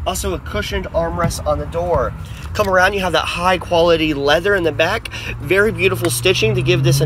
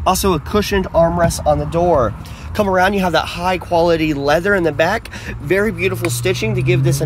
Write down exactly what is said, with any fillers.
Also a cushioned armrest on the door. Come around, you have that high quality leather in the back. Very beautiful stitching to give this